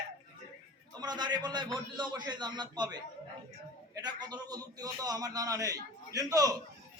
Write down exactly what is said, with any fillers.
তোমরা দাঁড়িয়ে বললে ভোট দিলে অবশ্যই জান্নাত পাবে, এটা কতটুকু যুক্তিগত আমার জানা নেই, কিন্তু